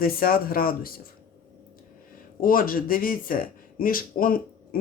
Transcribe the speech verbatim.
шістдесят градусів. Отже, дивіться, між он